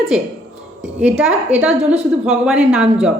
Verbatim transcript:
আছে। এটা এটার জন্য শুধু ভগবানের নাম জপ,